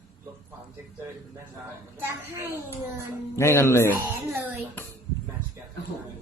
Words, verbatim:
ลดความเจ็บเจอที่มันได้จะให้เงินให้เงินเลยแสนเลย